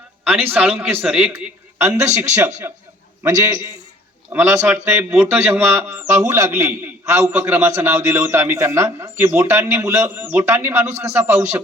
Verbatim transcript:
आणि साळुंके सर एक अंध शिक्षक, म्हणजे मला असं वाटतंय बोट जेव्हा पाहू लागली, हा उपक्रमाचं नाव दिलं होतं आम्ही त्यांना, की बोटांनी मुलं बोटांनी माणूस कसा पाहू शकतो